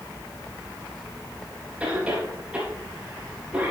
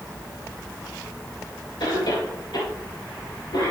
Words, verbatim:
(no speech)